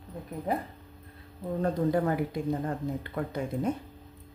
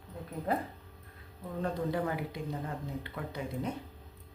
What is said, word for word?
ಅದಕ್ಕೀಗ ಹೂರ್ಣದ ಉಂಡೆ ಮಾಡಿಟ್ಟಿದ್ನಲ್ಲ ಅದನ್ನ ಇಟ್ಕೊಳ್ತಾ ಇದ್ದೀನಿ.